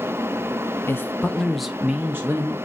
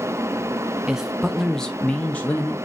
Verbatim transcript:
If Butler's mange linen